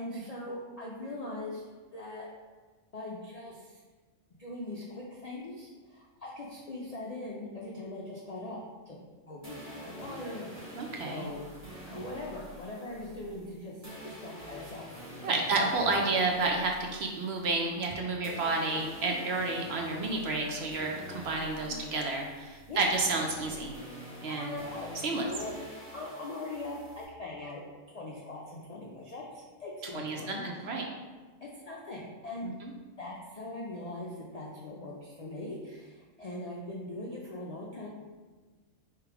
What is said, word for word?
And so I realized that by just doing these quick things, I could squeeze that in every time I just got up to open water. Okay. Or whatever, whatever I was doing to just stop myself. Right, that whole idea about you have to keep moving, you have to move your body, and you're already on your mini break, so you're combining those together. That just sounds easy and seamless. I'm already up. I can bang out twenty squats and twenty push-ups. twenty is nothing, right? It's nothing. And mm-hmm. that's how I realized that that's what works for me. And I've been doing it for a long time.